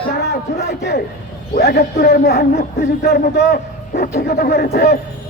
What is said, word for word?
সারা জুলাইকে একাত্তরের মহান মুক্তিযুদ্ধের মতো কুক্ষিগত করেছে।